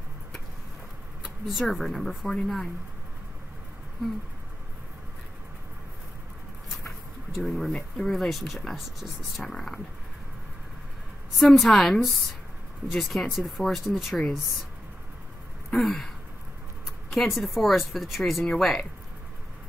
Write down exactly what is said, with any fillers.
Observer number forty-nine. Hmm. We're doing rem relationship messages this time around. Sometimes you just can't see the forest in the trees. Can't see the forest for the trees in your way.